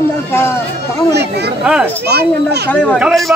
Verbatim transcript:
தாமரை கலைவாய்